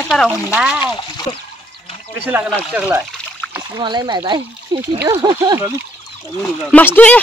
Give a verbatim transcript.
बारा हमबाय बेसे लागोन आंखौलाय मालाय मायबाय मासथु